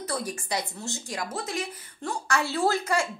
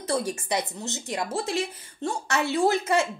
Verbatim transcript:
В итоге, кстати, мужики работали, ну, а Лёлька